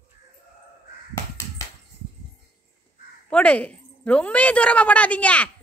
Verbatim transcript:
போடு. ரொம்ப தூரமாக போடாதீங்க.